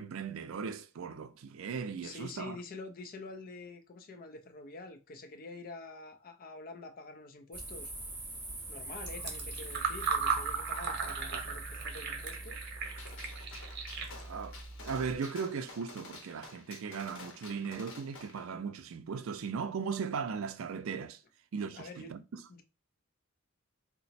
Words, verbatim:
emprendedores por doquier y eso Sí, sí, está... díselo, díselo al de, ¿cómo se llama? El de Ferrovial, que se quería ir a, a, a Holanda a pagar los impuestos. Normal, ¿eh? También te quiero decir, porque si hay que pagar el cincuenta por ciento de impuestos. A, a ver, yo creo que es justo, porque la gente que gana mucho dinero tiene que pagar muchos impuestos. Si no, ¿cómo se pagan las carreteras y los A ver, yo, hospitales?